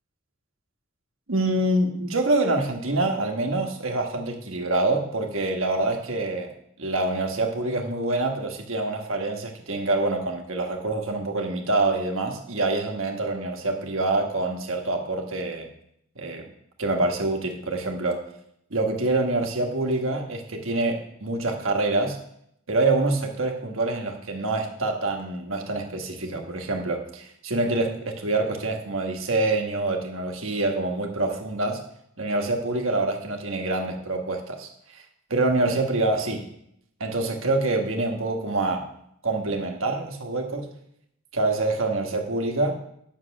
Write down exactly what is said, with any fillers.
Mm, yo creo que en Argentina, al menos, es bastante equilibrado, porque la verdad es que la universidad pública es muy buena, pero sí tiene algunas falencias que tienen que ver, bueno, con que los recursos son un poco limitados y demás, y ahí es donde entra la universidad privada con cierto aporte eh, que me parece útil. Por ejemplo, lo que tiene la universidad pública es que tiene muchas carreras, pero hay algunos sectores puntuales en los que no está tan, no es tan específica. Por ejemplo, si uno quiere estudiar cuestiones como de diseño, de tecnología, como muy profundas, la universidad pública la verdad es que no tiene grandes propuestas, pero la universidad privada sí. Entonces creo que viene un poco como a complementar esos huecos que a veces deja la universidad pública.